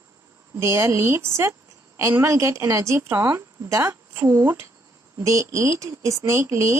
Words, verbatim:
their leaves. Animals get energy from the food they eat. Snake lay